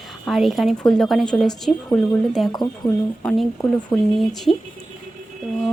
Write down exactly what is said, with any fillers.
আর এখানে ফুল দোকানে চলে এসেছি। ফুলগুলো দেখো, ফুল অনেকগুলো ফুল নিয়েছি। তো